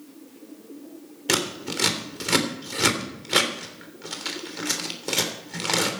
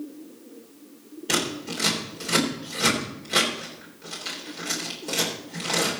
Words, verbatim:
(no speech)